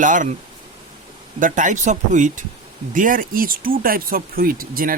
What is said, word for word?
learn the types of fluid. There is two types of fluid generally